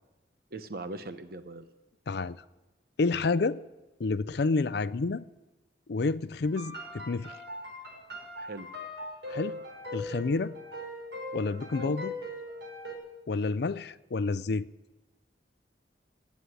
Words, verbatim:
اسمع يا باشا الإجابة يلا. تعالى. ايه الحاجة اللي بتخلي العجينة وهي بتتخبز تتنفخ؟ حلو. حلو. الخميرة ولا البيكنج باودر ولا الملح ولا الزيت؟